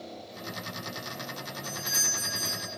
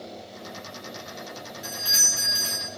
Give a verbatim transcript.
(no speech)